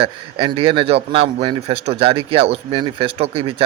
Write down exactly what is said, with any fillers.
NDA ने जो अपना मैनिफेस्टो जारी किया, उस मैनिफेस्टो की भी